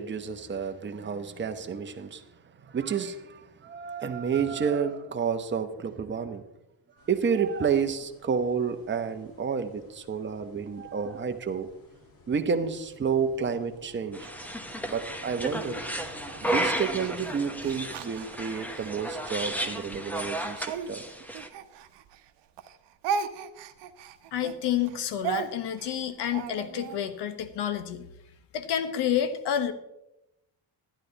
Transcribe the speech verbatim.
reduces uh, greenhouse gas emissions, which is a major cause of global warming. If we replace coal and oil with solar, wind, or hydro, we can slow climate change. But I wonder, which technology do you think will create the most jobs in the renewable energy sector? I think solar energy and electric vehicle technology that can create a